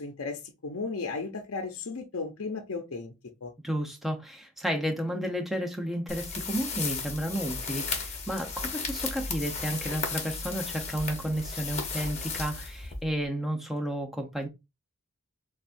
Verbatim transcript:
su interessi comuni aiuta a creare subito un clima più autentico. Giusto. Sai, le domande leggere sugli interessi comuni mi sembrano utili, ma come posso capire se anche l'altra persona cerca una connessione autentica e non solo compagnia?